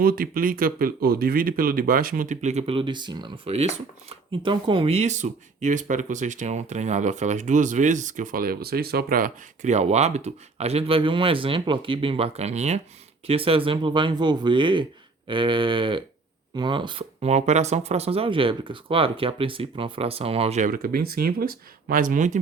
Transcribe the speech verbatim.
multiplica pelo, ou divide pelo de baixo e multiplica pelo de cima, não foi isso? Então, com isso, e eu espero que vocês tenham treinado aquelas duas vezes que eu falei a vocês, só para criar o hábito, a gente vai ver um exemplo aqui bem bacaninha, que esse exemplo vai envolver é, uma, uma operação com frações algébricas. Claro que, a princípio, uma fração algébrica bem simples, mas muito importante.